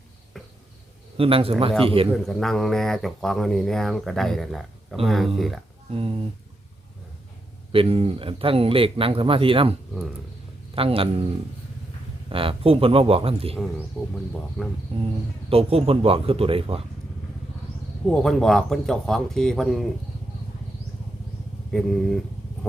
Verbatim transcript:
คือนั่งสมาธิเห็นเพิ่นก็นั่งแน่เจ้าของอันนี้แน่มันก็ได้นั่นแหละก็มาสิล่ะอืมเป็นทั้งเลขนั่งสมาธินำอืมทั้งอันอ่าภูมิเพิ่นมาบอกนำติอืมภูมิเพิ่นบอกนำอืมตัวภูมิเพิ่นบอกคือตัวใดพ่อผู้เพิ่นบอกเพิ่นเจ้าของที่เพิ่นเป็น